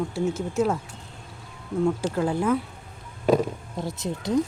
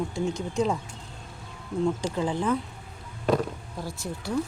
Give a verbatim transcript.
முட்டை நிற்க பற்றியலாம் இந்த முட்டுக்களெல்லாம் பறிச்சுக்கிட்டு